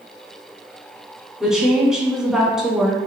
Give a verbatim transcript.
The change he was about to work